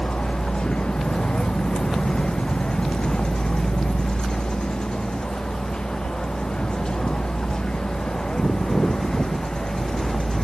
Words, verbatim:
(no speech)